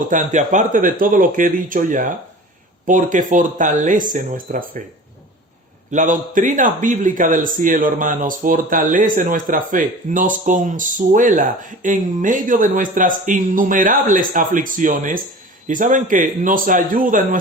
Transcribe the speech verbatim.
importante, aparte de todo lo que he dicho ya, porque fortalece nuestra fe. La doctrina bíblica del cielo, hermanos, fortalece nuestra fe, nos consuela en medio de nuestras innumerables aflicciones y saben que nos ayuda en nuestra